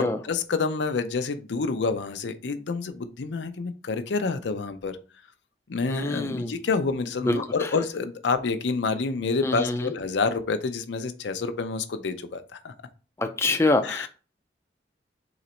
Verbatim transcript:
हाँ। दस कदम मैं व जैसे दूर हुआ वहाँ से, एकदम से बुद्धि में आया कि मैं कर क्या रहा था वहाँ पर? मैं अ, ये हुँ, क्या हुआ मेरे साथ? बिल्कुल। और और स आप यकीन मानिए मेरे हुँ, पास हुँ, केवल हुँ। हज़ार रुपए थे जिसमें से छह सौ रुपए मैं उसको दे चुका था। अच्छा।